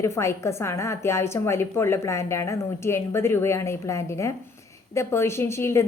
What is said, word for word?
ഒരു ഫൈക്കസ് ആണ്. അത്യാവശ്യം വലിപ്പമുള്ള പ്ലാന്റ് ആണ്. നൂറ്റി എൺപത് രൂപയാണ് ഈ പ്ലാന്റിന്. ഇത് പേർഷ്യൻ ഷീൽഡ്